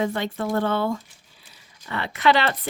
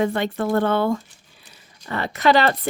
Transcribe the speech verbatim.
with like the little uh, cutouts